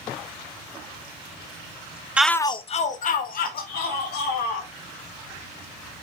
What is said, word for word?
Ow! Ow! Ow! Ow! Ow! Ow!